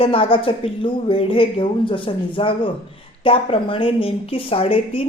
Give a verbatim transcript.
नागाचं पिल्लू वेढे घेऊन जसं निजावं त्याप्रमाणे नेमकी साडेतीन